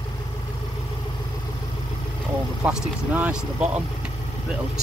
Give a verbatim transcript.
All the plastics are nice at the bottom. Little